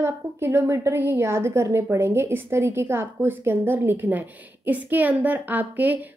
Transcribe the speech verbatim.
आपको किलोमीटर ही याद करने पड़ेंगे, इस तरीके का आपको इसके अंदर लिखना है। इसके अंदर आपके